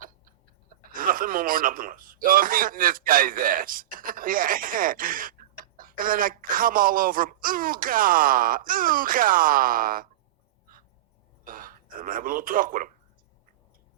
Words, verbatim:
Nothing more, nothing less. Oh, I'm eating this guy's ass. Yeah. And then I come all over him. Ooga! Ooga! And I'm going to have a little talk with him.